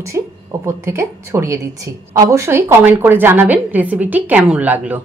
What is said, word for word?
ওপর থেকে ছড়িয়ে দিচ্ছি। অবশ্যই কমেন্ট করে জানাবেন রেসিপিটি কেমন লাগলো।